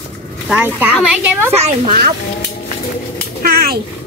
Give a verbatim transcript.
Rồi cậu sai một hai